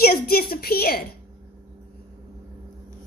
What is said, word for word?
just disappeared.